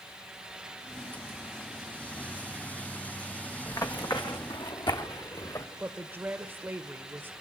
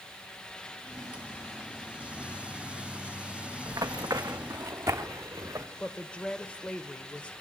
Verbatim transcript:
But the dread of slavery was